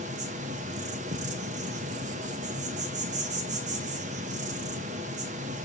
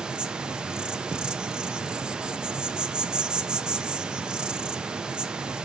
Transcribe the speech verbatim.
(no speech)